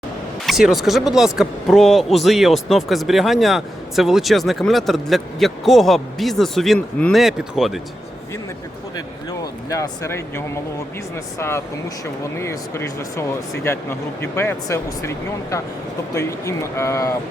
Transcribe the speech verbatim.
Сі, розкажи, будь ласка, про у зет і, установка зберігання. Це величезний акумулятор. Для якого бізнесу він не підходить? Він не підходить для, для середнього малого бізнесу, тому що вони, скоріш за всього, сидять на групі Б, це усередньонка, тобто їм е,